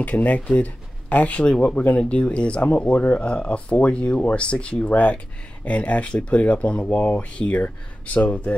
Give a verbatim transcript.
connected. Actually, what we're going to do is I'm going to order a, a four U or a six U rack and actually put it up on the wall here so that